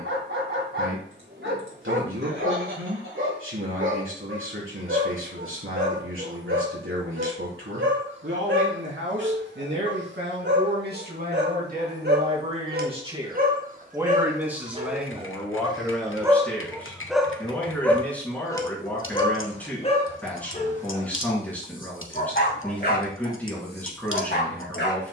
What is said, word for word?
Right? Don't you approve of him? She went on hastily, searching his face for the smile that usually rested there when he spoke to her. We all went in the house, and there we found poor Mister Langmore dead in the library in his chair. I heard Missus Langmore walking around upstairs, and I heard Miss Margaret walking around too. Bachelor, only some distant relatives, and he thought a good deal of his protege and her welfare.